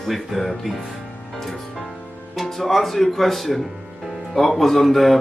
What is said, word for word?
with the beef. Yes. To answer your question, what was on the